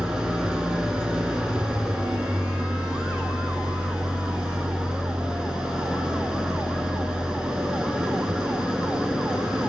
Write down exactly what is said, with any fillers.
(no speech)